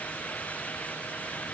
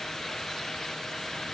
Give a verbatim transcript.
(no speech)